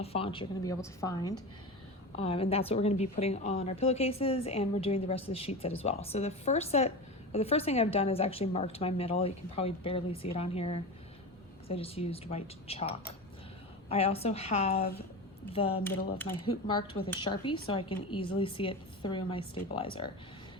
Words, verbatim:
font you're going to be able to find. Um, and that's what we're going to be putting on our pillowcases, and we're doing the rest of the sheet set as well. So the first set, or the first thing I've done is actually marked my middle. You can probably barely see it on here because I just used white chalk. I also have the middle of my hoop marked with a Sharpie so I can easily see it through my stabilizer.